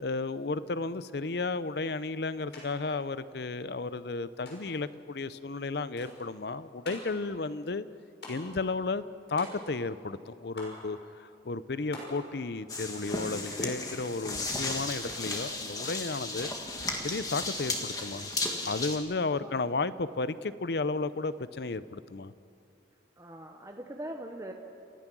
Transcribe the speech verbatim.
அ ஒருத்தர் வந்து சரியா உடை அணியலங்கிறதுக்காக அவருக்கு அவரது தகுதி இழக்கக்கூடிய சூழ்நிலைலாம் அங்க ஏற்படுமா? உடைகள் வந்து எந்த அளவுல தாக்கத்தை ஏற்படுத்தும்? ஒரு ஒரு பெரிய போட்டி தேர்வுலயோ அல்லது பேசுற ஒரு முக்கியமான இடத்துலயோ, அந்த உடையானது பெரிய தாக்கத்தை ஏற்படுத்துமா? அது வந்து அவருக்கான வாய்ப்ப பறிக்கக்கூடிய அளவுல கூட பிரச்சனைய ஏற்படுத்துமா? ஆ அதுக்கு தான் வந்து